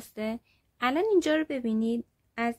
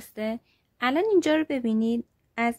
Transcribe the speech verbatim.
الان اینجا رو ببینید، از